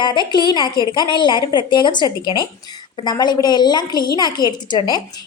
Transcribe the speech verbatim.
അതെ ക്ലീൻ ആക്കി എടുക്കാൻ എല്ലാവരും പ്രത്യേകം ശ്രദ്ധിക്കണേ. അപ്പം നമ്മളിവിടെ എല്ലാം ക്ലീൻ ആക്കി എടുത്തിട്ടുണ്ട്.